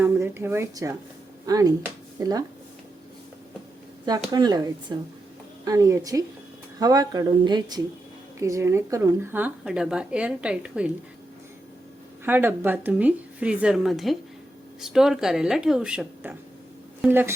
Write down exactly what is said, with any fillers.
मध्ये ठेवायच्या आणि त्याला झाकण लावायचं आणि याची हवा काढून घ्यायची की जेणेकरून हा डबा एअर टाईट होईल। हा डब्बा तुम्ही फ्रीजरमध्ये स्टोर करायला ठेवू शकता। लक्ष